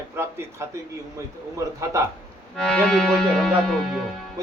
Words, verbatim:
પ્રાપ્તિ થતી ગઈ ઉંમર ઉંમર થતા એની પોતે રંગાતો ગયો.